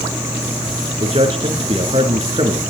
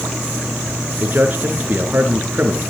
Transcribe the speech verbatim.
The judge thinks me a hardened criminal.